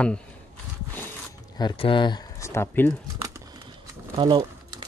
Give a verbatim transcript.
harga stabil. Kalau